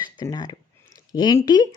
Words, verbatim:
చూస్తున్నారు. ఏంటి